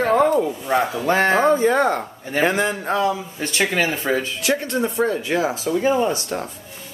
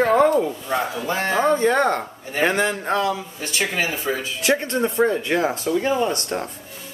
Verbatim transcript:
Oh, right, the lamb. Oh yeah. And then, and then um, there's chicken in the fridge. Chicken's in the fridge, yeah. So we got a lot of stuff.